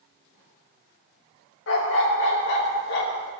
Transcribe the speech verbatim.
(no speech)